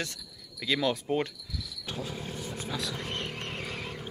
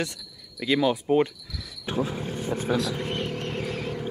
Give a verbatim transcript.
Wir gehen mal aufs Boot. Oh,